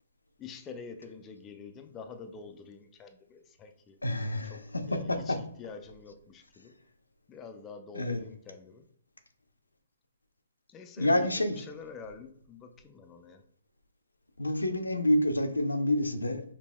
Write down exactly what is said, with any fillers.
İşlere yeterince gerildim. Daha da doldurayım kendimi. Sanki çok e, hiç ihtiyacım yokmuş gibi. Biraz daha Evet. doldurayım kendimi. Neyse Yani bir, bir şey şeyler ayarlayıp bakayım ben ona ya. bu filmin en büyük özelliklerinden birisi de